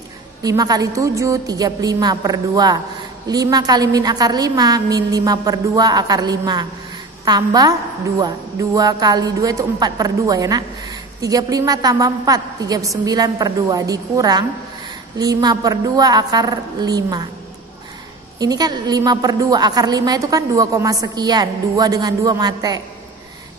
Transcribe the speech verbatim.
lima kali tujuh, tiga puluh lima per dua. lima kali min akar lima, min lima per dua akar lima. Tambah dua. dua kali dua itu empat per dua ya nak. tiga puluh lima tambah empat, tiga puluh sembilan per dua. Dikurang lima per dua akar lima. Ini kan lima per dua. Akar lima itu kan dua, sekian. dua dengan dua mate.